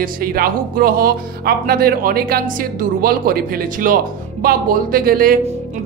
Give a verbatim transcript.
সেই রাহু গ্রহ আপনাদের অনেকাংশে দুর্বল করে ফেলেছিল বা বলতে গেলে